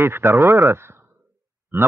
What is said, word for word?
Второй раз